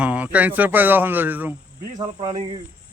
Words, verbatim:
ਹਾਂ ਕੈਂਸਰ ਪੈਦਾ ਹੁੰਦਾ ਜਦੋਂ ਵੀਹ ਸਾਲ ਪੁਰਾਣੀ